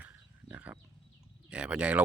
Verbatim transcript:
นะครับแหมพ่อใหญ่เรา